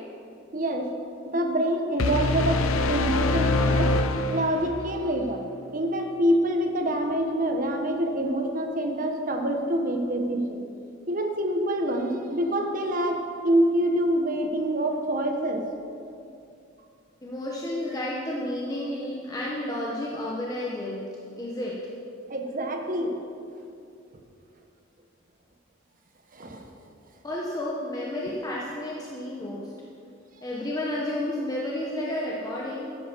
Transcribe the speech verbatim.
Yes, the brain evolved with a logic capable. In fact, people with a damaged, damaged emotional center struggles to make decisions, even simple ones, because they lack intuitive weighting of choices. Emotions guide the meaning and logic organize it, is it? Exactly. Also, memory fascinates me most. Everyone assumes memory is like a recording,